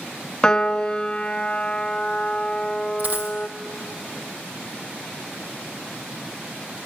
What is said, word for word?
(no speech)